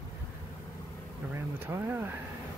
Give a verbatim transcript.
around the tyre.